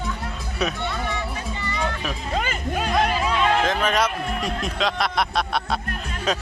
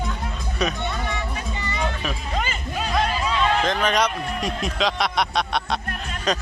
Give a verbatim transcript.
เห็นไหมครับ